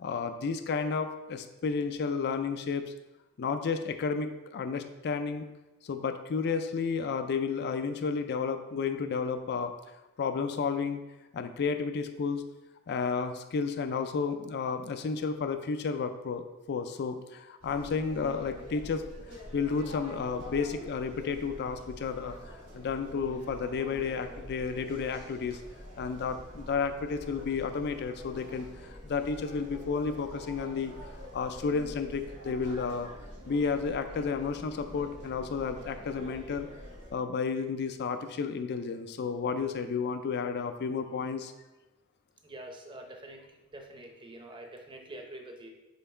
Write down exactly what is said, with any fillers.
Uh, these kind of experiential learning shapes not just academic understanding, so but curiously uh, they will uh, eventually develop going to develop uh, problem solving and creativity skills uh, skills and also uh, essential for the future workforce. So I'm saying uh, like teachers will do some uh, basic uh, repetitive tasks which are uh, done to for the day by day act- day day to day activities, and that that activities will be automated, so they can the teachers will be fully focusing on the uh, student centric. They will uh, be as act as an emotional support and also as- act as a mentor uh, by using this artificial intelligence. So what you said, you want to add a few more points? Yes, uh, definitely, definitely. You know, I definitely agree with you.